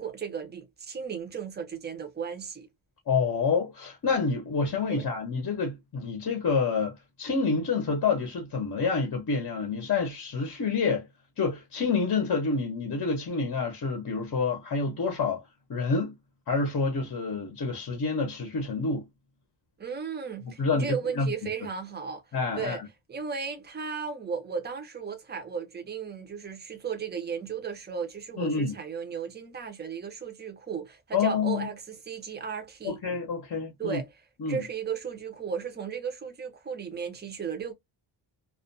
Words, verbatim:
过这个零清零政策之间的关系。哦，那你我先问一对。下，你这个你这个清零政策到底是怎么样一个变量呢？你是按时序列，就清零政策，就你你的这个清零啊，是比如说还有多少人，还是说就是这个时间的持续程度？嗯，我不知道你这个问这个变量题非怎么设。常好。哎对，哎，因为他我我当时我采我决定就是去做这个研究的时候，其实我是嗯嗯，采用牛津大学的一个数据库，它叫 哦 O X C G R T。，OK OK，嗯对，这嗯是一个数据库，我是从这个数据库里面提取了六。